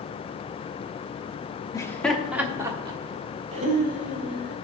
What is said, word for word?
(no speech)